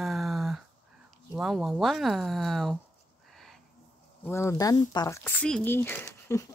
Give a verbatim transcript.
Wow, wow, wow. Well done, Paraksigi.